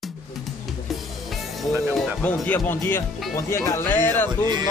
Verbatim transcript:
Bom dia, bom dia, bom dia, galera do